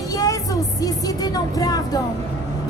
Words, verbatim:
Jezus jest jedyną prawdą.